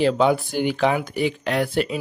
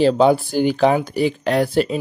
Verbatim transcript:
बाल श्रीकांत एक ऐसे